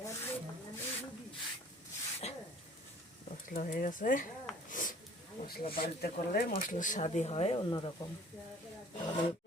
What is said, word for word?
মশলা হয়ে গেছে। মশলা বাড়িতে করলে মশলার স্বাদই হয় অন্যরকম।